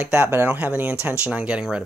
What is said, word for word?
like that, but I don't have any intention on getting rid of it.